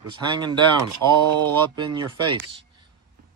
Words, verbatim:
was hanging down all up in your face.